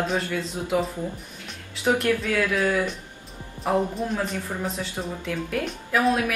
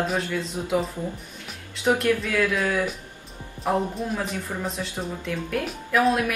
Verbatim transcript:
duas vezes o tofu. Estou aqui a ver uh, algumas informações sobre o tempê. É um alimento